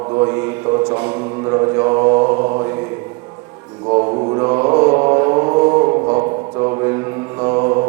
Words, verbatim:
দ্বৈত চন্দ্র জয় গৌর ভক্তবৃন্দ।